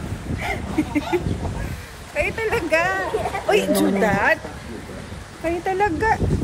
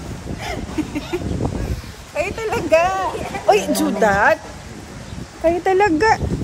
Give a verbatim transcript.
Kayo talaga. Oy, Judat. Kayo talaga.